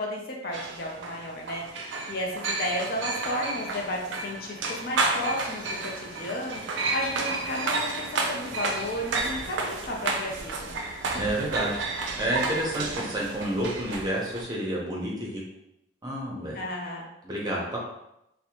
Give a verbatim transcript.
podem ser parte de algo maior, né? E essas ideias, elas tornam os debates científicos mais próximos do cotidiano, ajudam a ficar mais fixado nos valores, não ficar só progressista. É verdade. É interessante pensar em como em outro universo eu seria bonito e rico. Ah, velho. Ah, Obrigado, tá?